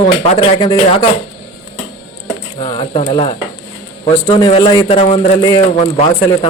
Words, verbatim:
ಒಂದು ಪಾತ್ರೆ ಹಾಕೊಂಡಿದ್ದೀವಿ, ಹಾಕ. ಹಾಂ ಆಗ್ತಾವನ್ನೆಲ್ಲ. ಫಸ್ಟು ನೀವೆಲ್ಲ ಈ ಥರ ಒಂದರಲ್ಲಿ ಒಂದು ಬಾಕ್ಸಲ್ಲಿ